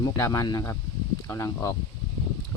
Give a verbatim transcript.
มุกดามันนะครับกำลังออก